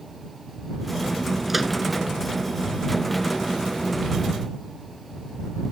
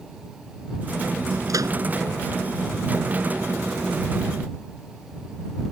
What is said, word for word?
(no speech)